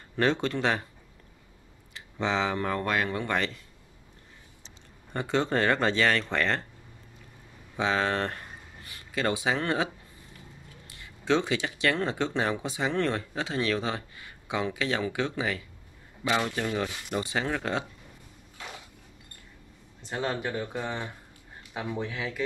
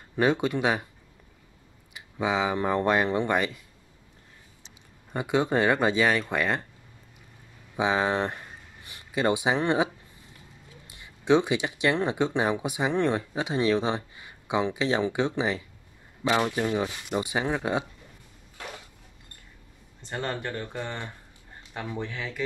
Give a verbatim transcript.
nước của chúng ta. Và màu vàng vẫn vậy. Cước này rất là dai khỏe. Và cái độ sắn nó ít. Cước thì chắc chắn là cước nào cũng có sắn nhưng mà ít hay nhiều thôi. Còn cái dòng cước này bao cho người, độ sắn rất là ít. Mình sẽ lên cho được uh, tầm mười hai ki lô gam.